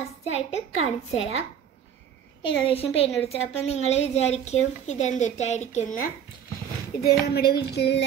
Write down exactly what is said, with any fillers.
ഫസ്റ്റായിട്ട് കാണിച്ചു തരാം. ഏകദേശം പെയിൻ്റ് അടിച്ച. അപ്പം നിങ്ങൾ വിചാരിക്കും ഇതെന്തൊറ്റായിരിക്കുന്ന. ഇത് നമ്മുടെ വീട്ടിലുള്ള